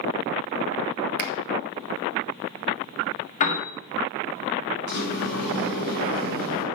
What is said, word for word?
(no speech)